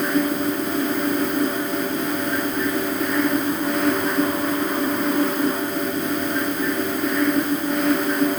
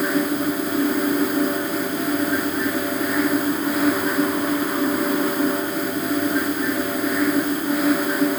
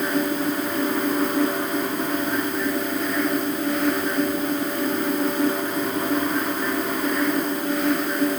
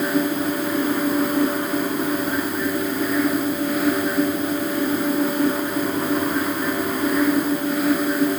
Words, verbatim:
(no speech)